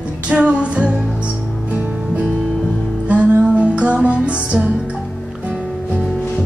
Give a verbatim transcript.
The truth hurts, and I won't come unstuck.